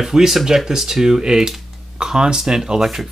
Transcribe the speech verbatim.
If we subject this to a constant electric